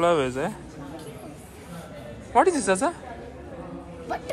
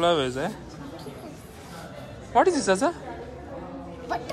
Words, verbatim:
Flowers, eh? What is this, Asa?